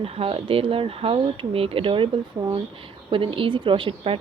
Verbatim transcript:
How they learn how to make adorable font with an easy crochet pattern.